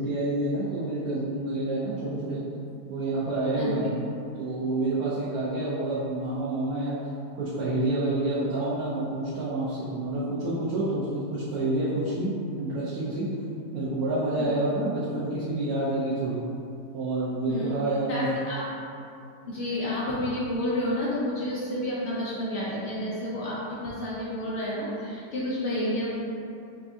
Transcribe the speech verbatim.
ODI में ना, तो मेरे कज़िन वगैरह है ना छोटे-छोटे, वो यहाँ पर आए हाँ हुए हैं। जी। तो वो मेरे पास एक आ गया, बोला मामा मामा यार कुछ पहेलियाँ-वहेलियाँ बताओ ना, मैं पूछता हूँ आपसे। मैं बोला पूछो-पूछो, तो उसने कुछ पहेलियाँ पूछ ली, इंटरेस्टिंग सी। मेरे को बड़ा मज़ा आया और ना बचपन की सी भी याद आ गई थोड़ी, और मेरे को हुँ, लगा यार मैं। वैसे आप जी, आप अभी ये बोल रहे हो ना, तो मुझे इससे भी अपना बचपन याद आ गया। जैसे वो आप कितना सच ही बोल रहे हैं ना कि कुछ पहेलियाँ